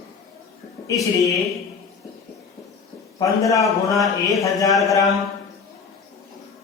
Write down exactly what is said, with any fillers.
इसलिए पंद्रह गुना एक हजार ग्राम